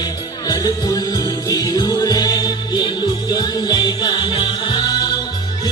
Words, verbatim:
และทุกคนที่ดูแลเลี้ยงลูกจนในกาหนาว